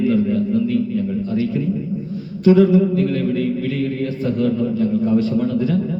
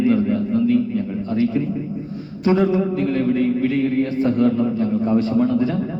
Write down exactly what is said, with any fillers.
നന്ദി ഞങ്ങൾ അറിയിക്കുന്നു. തുടർന്നും നിങ്ങളെവിടെയും വിലയേറിയ സഹകരണം ഞങ്ങൾക്ക് ആവശ്യമാണ്. അതിനാൽ